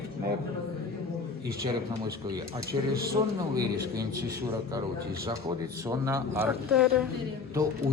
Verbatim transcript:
из черепно-мозговой, а через сонную вырезку инцисура каротис заходит сонная артерия, то у